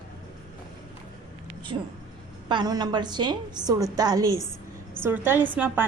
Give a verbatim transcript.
જો પાનો નંબર છે સુડતાલીસ. સુડતાલીસમાં પાન